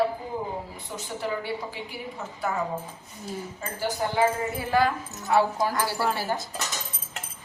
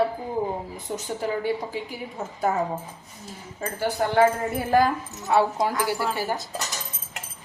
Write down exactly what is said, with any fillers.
सोरष तेल टे पकईकि भर्ता हम तो सलाड रेडी है। आउ कौन देखा